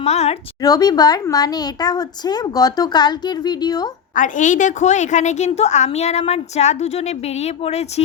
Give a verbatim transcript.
March রবিবার, মানে এটা হচ্ছে গতকালকের ভিডিও। আর এই দেখো এখানে কিন্তু আমি আর আমার যা দুজনে বেরিয়ে পড়েছি।